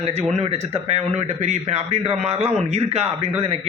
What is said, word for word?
தங்கச்சி, ஒன்று விட்ட சித்தப்பேன், ஒன்று விட்ட பெரியப்பேன் அப்படின்ற மாதிரிலாம் ஒன்று இருக்கா அப்படின்றது எனக்கு